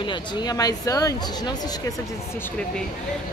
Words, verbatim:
olhadinha, mas antes não se esqueça de se inscrever